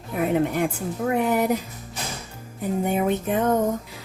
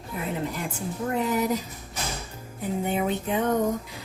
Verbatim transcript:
All right, I'm gonna add some bread, and there we go.